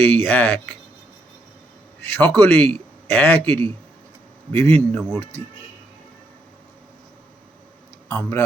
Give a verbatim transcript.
এই এক, সকলেই একেরই বিভিন্ন মূর্তি। আমরা